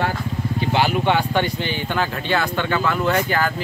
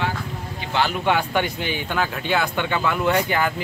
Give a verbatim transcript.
कि बालू का स्तर इसमें इतना घटिया स्तर का बालू है कि आदमी